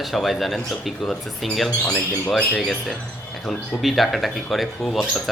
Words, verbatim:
সবাই জানেন তো পিকু হচ্ছে সিঙ্গেল, অনেকদিন বয়স হয়ে গেছে, এখন খুবই ডাকাডাকি করে, খুব অত্যাচার